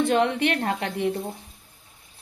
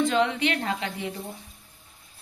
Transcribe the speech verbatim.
জল দিয়ে ঢাকা দিয়ে দেবো।